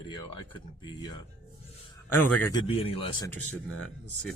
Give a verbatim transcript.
video. I couldn't be, uh, I don't think I could be any less interested in that. Let's see.